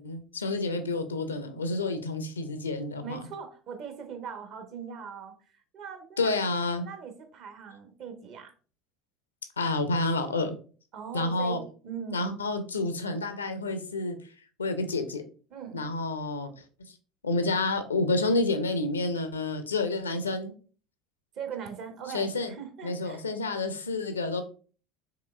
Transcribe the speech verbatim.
兄弟姐妹比我多的呢。我是说以同期之间的话，没错，我第一次听到，我好惊讶哦。那, 那对啊，那你是排行第几啊？啊，我排行老二。哦，然后、嗯、然后组成大概会是我有个姐姐，嗯，然后我们家五个兄弟姐妹里面呢，只有一个男生，只有一个男生 ，OK， 所以剩没错，剩下的四个都